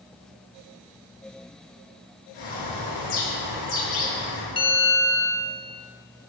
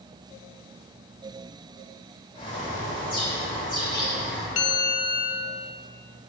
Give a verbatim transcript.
(no speech)